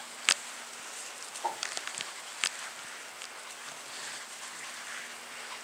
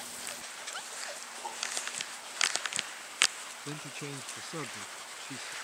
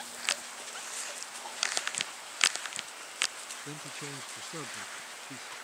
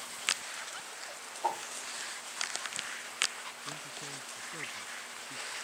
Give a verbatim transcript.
Then to change the subject.